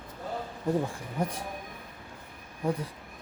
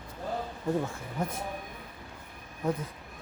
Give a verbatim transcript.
Hadi bakalım hadi. Hadi.